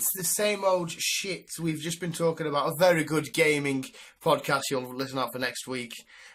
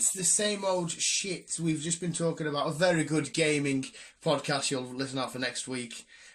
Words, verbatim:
It's the same old shit we've just been talking about. A very good gaming podcast you'll listen out for next week.